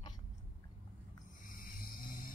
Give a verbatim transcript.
(no speech)